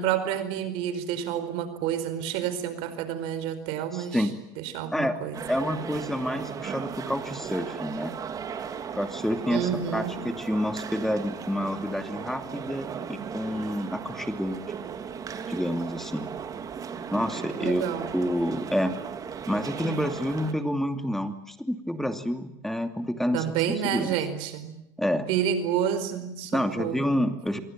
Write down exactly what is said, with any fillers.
próprio Airbnb eles deixam alguma coisa, não chega a ser um café da manhã de hotel, mas Sim. deixam alguma é, coisa. É uma coisa mais puxada pro Couchsurfing, né? O Couchsurfing tem uhum. essa prática de uma hospedaria, uma hospedagem rápida e com aconchegante, digamos assim. Nossa, Legal. eu... É, mas aqui no Brasil não pegou muito, não. Justamente porque o Brasil é complicado. Também, né, gente? É. Perigoso. Não, já vi um... Eu já,